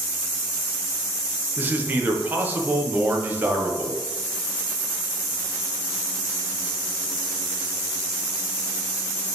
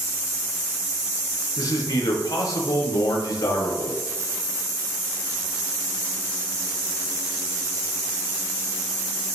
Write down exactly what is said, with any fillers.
This is neither possible nor desirable.